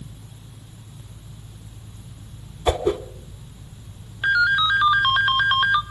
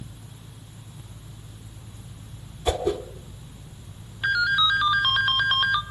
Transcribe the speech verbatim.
(no speech)